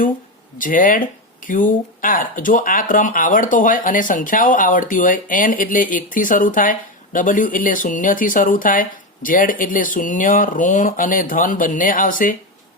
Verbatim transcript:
Z Q R. જો આ ક્રમ આવડતો હોય અને સંખ્યાઓ આવડતી હોય, એન એટલે એક થી શરૂ થાય, ડબલ્યુ એટલે શૂન્ય થી શરૂ થાય, ઝેડ એટલે શૂન્ય, ઋણ અને ધન બંને આવશે.